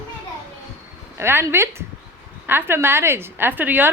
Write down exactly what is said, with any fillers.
And with? After marriage, after your